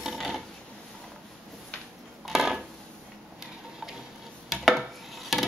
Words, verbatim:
(no speech)